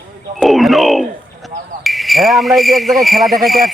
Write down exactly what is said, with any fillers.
হ্যাঁ আমরা এই যে এক জায়গায় খেলা দেখাতে